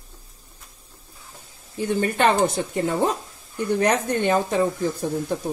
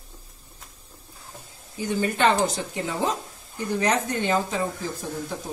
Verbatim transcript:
ಇದು ಮೆಲ್ಟ್ ಆಗೋ ಅಷ್ಟೊತ್ತಿಗೆ ನಾವು ಇದು ವ್ಯಾಸಲಿನ್ ಯಾವ ತರ ಉಪಯೋಗಿಸೋದು ಅಂತ